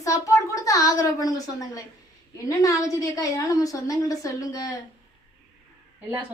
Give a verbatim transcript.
Support கொடுத்து ஆதரவு பண்ணுங்க சொந்தங்களே. என்ன ஆகுச்சுதேக்கா, இதனால நம்ம சொந்தங்கள்ட்ட சொல்லுங்க. எல்லா